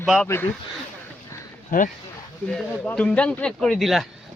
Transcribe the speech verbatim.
বাপ এইটো হ্যাঁ তুমজাং ট্ৰেক কৰি দিলা